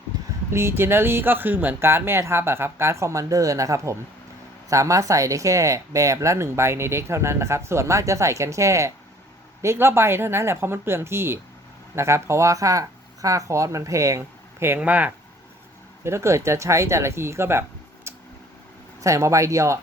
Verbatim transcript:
Legendary ก็คือเหมือนการ์ดแม่ทัพอะครับการ์ดคอมมานเดอร์นะครับผมสามารถใส่ได้แค่แบบละหนึ่งใบในเด็กเท่านั้นนะครับส่วนมากจะใส่กันแค่เด็กละใบเท่านั้นแหละเพราะมันเปลืองที่นะครับเพราะว่าค่าค่าคอสมันแพงแพงมากคือถ้าเกิดจะใช้แต่ละทีก็แบบใส่มาใบเดียว